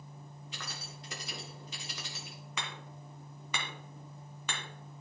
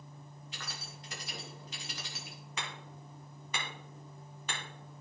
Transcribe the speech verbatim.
(no speech)